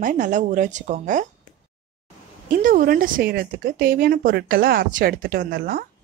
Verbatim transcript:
மாதிரி நல்லா ஊற வச்சுக்கோங்க. இந்த உருண்டை செய்கிறதுக்கு தேவையான பொருட்களை அரைச்சி எடுத்துகிட்டு வந்துடலாம்.